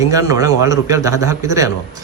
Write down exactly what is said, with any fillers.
ගන්න ඕන නම් ඔයාලා රුපියල් දහ දහක් විතර යනවා.